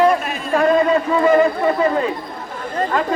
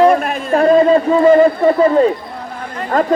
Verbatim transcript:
তারা ব্যবস্থা করলে